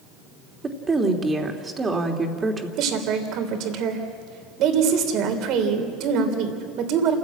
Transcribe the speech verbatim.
But Billy, dear, still argued Bertram. The shepherd comforted her. Lady sister, I pray you, do not weep, but do what